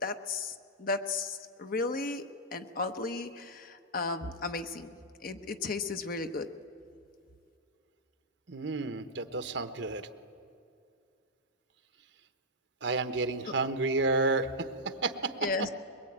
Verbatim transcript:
that's that's really and oddly um, amazing. It, it tastes really good. Mm, that does sound good. I am getting hungrier. Yes.